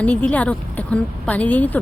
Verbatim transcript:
পানি দিলে আরও, এখন পানি দিইনি তো